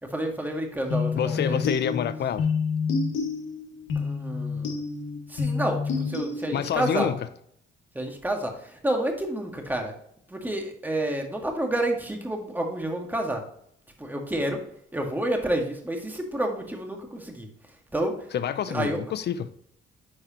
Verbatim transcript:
Eu falei, falei brincando. A outra você, você iria morar com ela? Hum... Sim, não. Tipo, se, eu, se a gente Mas sozinho casar, nunca? Se a gente casar. Não, não é que nunca, cara. Porque é, não dá pra eu garantir que eu, algum dia eu vou me casar. Tipo, eu quero, eu vou ir atrás disso, mas e se por algum motivo eu nunca conseguir? Então... Você vai conseguir, é impossível.